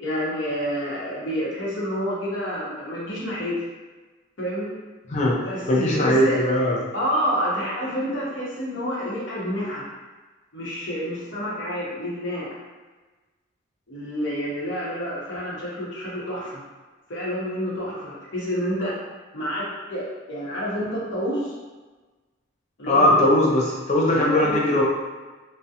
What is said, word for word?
يعني بتحس ان هو كده ما ما تجيش ناحيتي، فاهم؟ ما بس تجيش بس ناحيتي اه. اه انت عارف، انت تحس ان هو ليه اجنحه، مش مش سمك عادي، ليه جناح. لا- يعني لا لا لا فعلا شكله شكله تحفه. في الوان منه تحفه، تحس ان انت معاك. يعني عارف انت الطاووس اللي هو اه بيبقى الطاووس، بس الطاووس ده كان بيقعد يجري